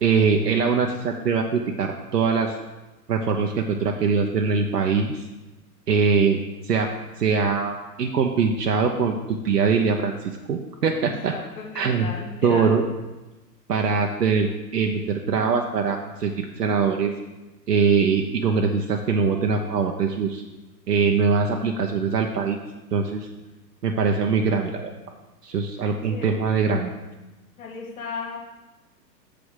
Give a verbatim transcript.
Eh, él aún así se atreve a criticar todas las reformas que Petro ha querido hacer en el país. Eh, se ha, se ha incompinchado con tu tía Dilia Francisco Exacto, total, literal. Toro para tener- eh, meter trabas, para conseguir senadores eh, y congresistas que no voten a favor de sus eh, nuevas aplicaciones al país. Entonces, me parece muy grave, la verdad. Eso es algo- Sí, un tema de gran. él está